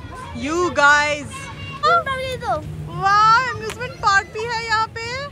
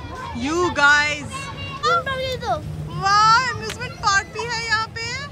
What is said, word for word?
You guys, वाह, amusement park भी है यहाँ पे।